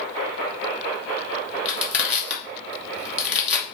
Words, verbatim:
(no speech)